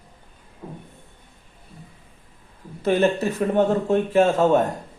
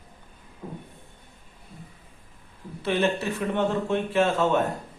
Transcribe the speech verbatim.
तो electric field में अगर कोई क्या रखा हुआ है